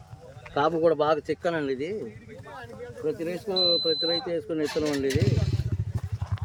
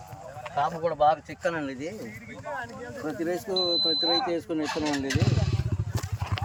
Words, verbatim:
కాపు కూడా బాగా చిక్కనండి ఇది. ప్రతి రైస్ ప్రతి రైతు వేసుకునే విత్తనం అండి ఇది.